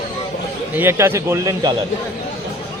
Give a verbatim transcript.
এই একটা আছে গোল্ডেন কালার,